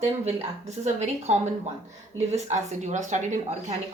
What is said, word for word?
them will act. This is a very common one. Lewis acid. You have studied in organic